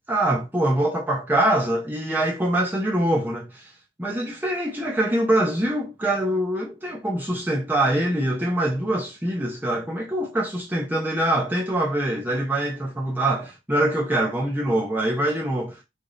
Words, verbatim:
Ah, pô, volta para casa e aí começa de novo, né? Mas é diferente, né, cara? Aqui no Brasil, cara, eu eu não tenho como sustentar ele. Eu tenho mais duas filhas, cara. Como é que eu vou ficar sustentando ele? Ah, tenta uma vez, aí ele vai entrar na faculdade. Ah, não era o que eu quero, vamos de novo. Aí vai de novo.